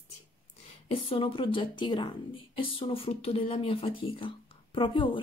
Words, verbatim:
e sono progetti grandi e sono frutto della mia fatica, proprio ora